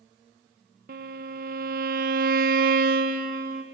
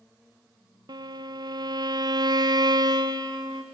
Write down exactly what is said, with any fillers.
(no speech)